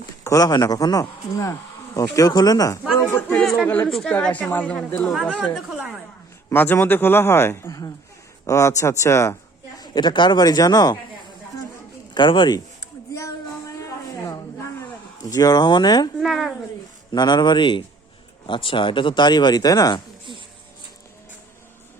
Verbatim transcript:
খোলা হয় না কখনো? না। ও কেউ খোলে না? মাঝে মধ্যে খোলা হয়। ও আচ্ছা আচ্ছা। এটা কার বাড়ি জানো? কার বাড়ি? জিয়াউর রহমানের নানার বাড়ি। আচ্ছা, এটা তো তারই বাড়ি তাই না?